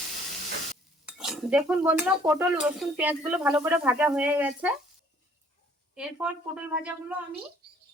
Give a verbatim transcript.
দেখুন বন্ধুরা, পটল রসুন পেঁয়াজগুলো ভালো করে ভাজা হয়ে গেছে। এরপর পটল ভাজাগুলো আমি